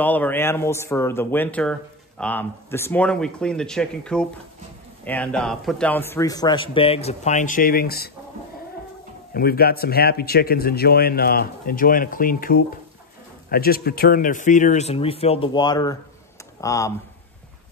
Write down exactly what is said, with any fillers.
all of our animals for the winter. Um, this morning we cleaned the chicken coop and uh, put down three fresh bags of pine shavings. And we've got some happy chickens enjoying, uh, enjoying a clean coop. I just returned their feeders and refilled the water. Um,